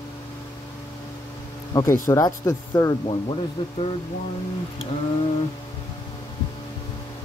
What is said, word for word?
Okay, so that's the third one. What is the third one? Uh...